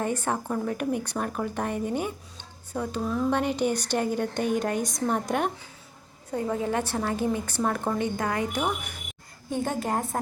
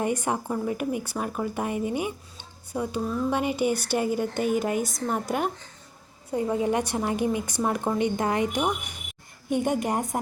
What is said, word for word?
Rice ಹಾಕ್ಕೊಂಡ್ಬಿಟ್ಟು mix ಮಾಡ್ಕೊಳ್ತಾ ಇದ್ದೀನಿ. So ತುಂಬಾ ಟೇಸ್ಟಿಯಾಗಿರುತ್ತೆ ಈ ರೈಸ್ ಮಾತ್ರ. ಸೊ ಇವಾಗೆಲ್ಲ ಚೆನ್ನಾಗಿ ಮಿಕ್ಸ್ ಮಾಡ್ಕೊಂಡಿದ್ದಾಯಿತು. ಈಗ ಗ್ಯಾಸ್